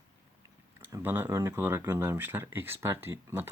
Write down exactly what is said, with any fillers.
bana örnek olarak göndermişler. Expert